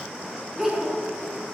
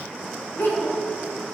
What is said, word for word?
(no speech)